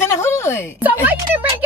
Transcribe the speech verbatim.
in the hood. So why you didn't bring